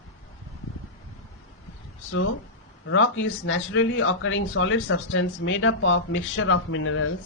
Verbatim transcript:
So, rock is naturally occurring solid substance made up of mixture of minerals.